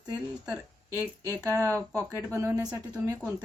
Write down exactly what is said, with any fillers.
तर एक एका पॉकेट बनवण्यासाठी तुम्ही कोणतं